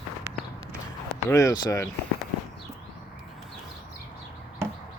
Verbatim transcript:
Go to the other side.